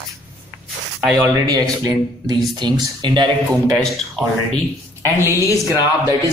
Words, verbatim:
I already explained these things. Indirect comb test already. And Lilly's graph, that is